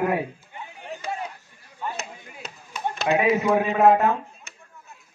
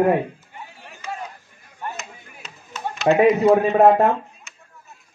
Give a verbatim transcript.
ಕಡೆಸಿ over ನಿಮಿಡ ಆಟ.